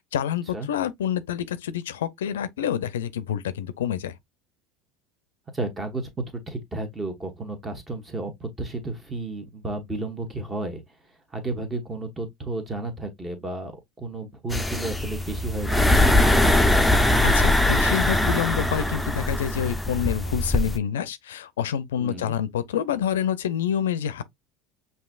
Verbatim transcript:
আচ্ছা। চালানপত্র আর পণ্যের তালিকা যদি ছকে রাখলেও দেখা যায় কি ভুলটা কিন্তু কমে যায়। আচ্ছা, কাগজপত্র ঠিক থাকলেও কখনো কাস্টমসে অপ্রত্যাশিত ফি বা বিলম্ব কি হয়? আগেভাগে কোনো তথ্য জানা থাকলে বা কোনো ভুল যদি আসলে বেশি হয় সেক্ষেত্রে কি করা যায়? আচ্ছা, বেশিরভাগ বিলম্ব হয় কিন্তু দেখা যায় যে ওই পণ্যের ভুল শ্রেণীবিন্যাস, অসম্পূর্ণ হুম। চালানপত্র বা ধরেন হচ্ছে নিয়মের যে